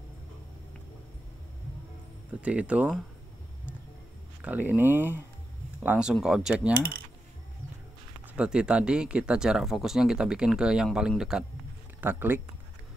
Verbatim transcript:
Seperti itu. Kali ini langsung ke objeknya. Seperti tadi, kita jarak fokusnya kita bikin ke yang paling dekat. Kita klik,